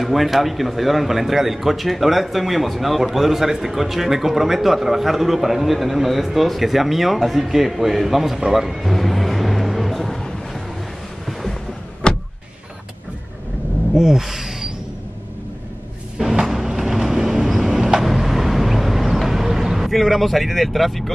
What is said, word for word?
el buen Javi que nos ayudaron con la entrega del coche. La verdad estoy muy emocionado por poder usar este coche. Me comprometo a trabajar duro para algún día tener uno de estos que sea mío, así que pues vamos a probarlo. Uff. Al fin logramos salir del tráfico.